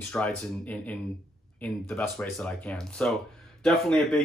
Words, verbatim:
strides in, in, in, in the best ways that I can. So definitely a big